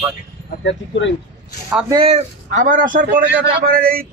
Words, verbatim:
আচ্ছা ঠিক করে আপনি আবার আসার পরে যাতে আবার এই